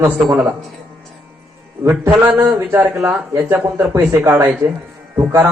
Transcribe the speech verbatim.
नसतो कोणाला. विठ्ठलानं विचार केला याच्याकडून तर पैसे काढायचे. तुकाराम